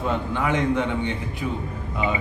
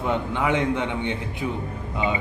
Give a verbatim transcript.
ನಾಳೆಯಿಂದ ನಮಗೆ ಹೆಚ್ಚು